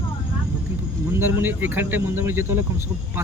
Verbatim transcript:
মন্দারমণি এখানটায় মন্দারমণি যেতে হলে কমসে কম